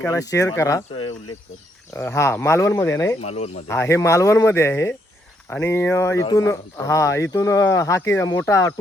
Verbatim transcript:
करा, शेअर करा. उल्लेख कर. हा मालवण मध्ये नाही, मालवण मध्ये. हा हे मालवण मध्ये आहे आणि इथून हा इथून हा की मोठा